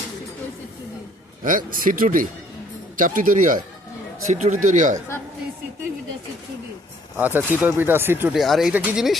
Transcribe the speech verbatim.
হ্যাঁ সিট রুটি চাপটি তৈরি হয় সিট রুটি তৈরি হয় আচ্ছা চিতই পিঠা সিট রুটি আর এইটা কি জিনিস